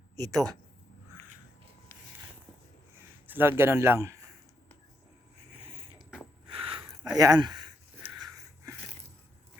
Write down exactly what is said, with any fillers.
ito. So, ganun lang. Ayan.